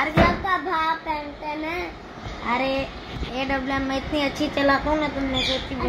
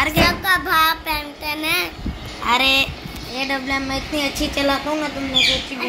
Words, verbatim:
का भाव पहनते हैं। अरे ये डब्ल्यू एम मैं इतनी अच्छी चलाता हूँ ना, तुमने सोची